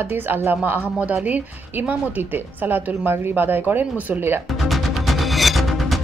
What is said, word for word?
হাদিস আল্লামা আহমদ আলীর ইমামতিতে সালাতুল মাগরিব আদায় করেন মুসল্লিরা।